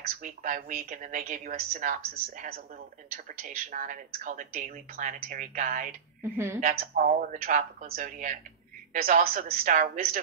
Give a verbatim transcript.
week by week, and then they give you a synopsis that has a little interpretation on it. It's called a daily planetary guide. Mm-hmm. That's all in the tropical zodiac. There's also the Star Wisdom